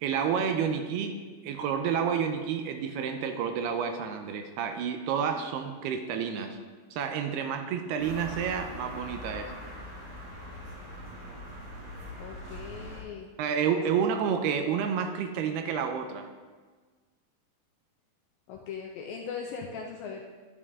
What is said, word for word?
el agua de Yoniquí, el color del agua de Yoniquí es diferente al color del agua de San Andrés, o sea, y todas son cristalinas. O sea, entre más cristalina sea, más bonita es. Ok. O sea, es, es una como que una es más cristalina que la otra. Ok, ok. Entonces, si alcanzas a ver